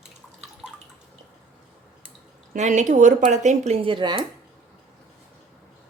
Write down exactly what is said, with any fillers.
நான் இன்றைக்கி ஒரு பழத்தையும் பிழிஞ்சிடுறேன்.